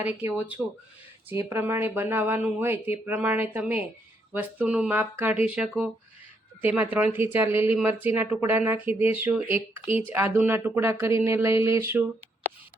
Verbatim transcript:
વધારે કે ઓછું જે પ્રમાણે બનાવવાનું હોય તે પ્રમાણે તમે વસ્તુનું માપ કાઢી શકો। તેમાં ત્રણથી ચાર લીલી મરચીના ટુકડા નાખી દેશું। એક ઇંચ આદુના ટુકડા કરીને લઈ લેશું।